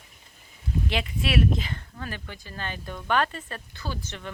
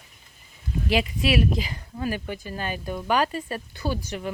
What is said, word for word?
Як тільки вони починають довбатися, тут же